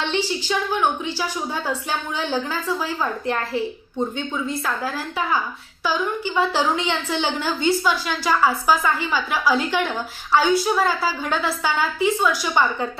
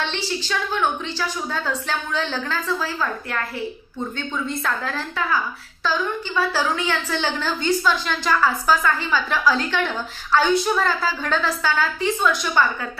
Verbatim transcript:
हल्ली शिक्षण व नोकरीच्या शोधात असल्यामुळे लग्नाचं वय वाढते आहे। पूर्वी पूर्वी साधारणतः तरुण किंवा तरुणी यांचं लग्न वीस वर्षांच्या आसपास आहे, मात्र अलीकडे आयुष्यभर आता घडत असताना तीस वर्ष पार करतात।